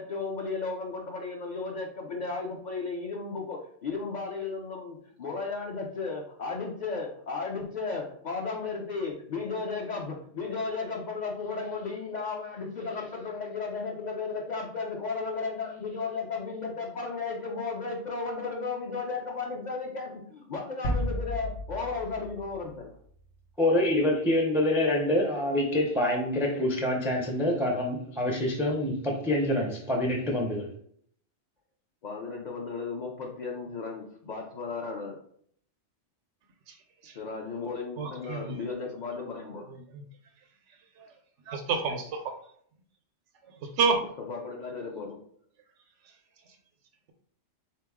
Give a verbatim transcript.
ഏറ്റവും വലിയ ലോകം കൊണ്ട് പണിയുന്ന യുവ ജേക്കബിന്റെ ആയുധപ്പുരയിലെ ഇരുമ്പ് ഇരുമ്പാലയിൽ നിന്നും മുളയാണി തച്ച് അടിച്ച് അടിച്ച് പദം വരുത്തി ബിജോ ജേക്കബ് ബിജോ ജേക്കബ് എന്ന കൂടം കൊണ്ട് ഈ ലാവൻ അടിച്ചു തകർത്തിട്ടുണ്ടെങ്കിൽ അദ്ദേഹത്തിന്റെ പേരിലെ ക്യാപ്റ്റൻ കോതമംഗലം ബിജോ ജേക്കബ് വിജയത്തെ പറഞ്ഞയക്കുമ്പോൾ ബ്രേക്ക് ത്രോ കൊണ്ടുവരുന്നു ബിജോ ജേക്കബ് അടിച്ച വിക്കറ്റ് വിജയത്തിന് ഓവർ അവസാനിക്കുന്നു. റൺസ് സ്കോർ ഇരുപത്തി ഒൻപതിന് രണ്ട്. ആ വിക്കറ്റ് ഭയങ്കര ക്രൂഷ്യലാവാൻ ചാൻസ് ഉണ്ട്. കാരണം അവശേഷിക്കുന്നത് മുപ്പത്തി അഞ്ച് റൺസ് പതിനെട്ട് പന്തുകൾ പതിനെട്ട് പന്തുകളിൽ മുപ്പത്തി അഞ്ച് റൺസ്. ബാറ്റ്സ്മാൻ ആരാണ്? സിറാജ് ബോളിംഗ് എന്ന് ബിജോ ജേക്കബ് ആദ്യം പറയുമ്പോൾ മുസ്തഫ മുസ്തഫ മുസ്തഫ കൊടുങ്കാറ്റ് വരുമ്പോൾ